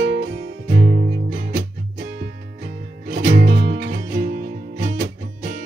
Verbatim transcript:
(no speech)